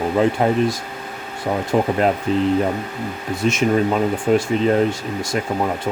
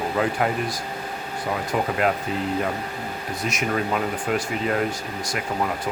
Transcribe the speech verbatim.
or rotators. So I talk about the um, positioner in one of the first videos. In the second one I talk